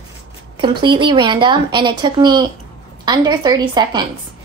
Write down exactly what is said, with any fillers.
completely random, and it took me under thirty seconds